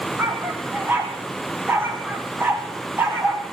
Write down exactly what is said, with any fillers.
(no speech)